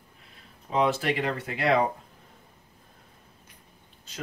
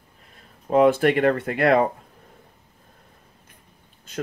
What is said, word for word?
while I was taking everything out.